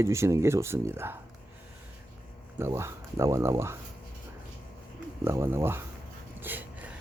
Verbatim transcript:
해주시는 게 좋습니다. 나와 나와 나와 나와 나와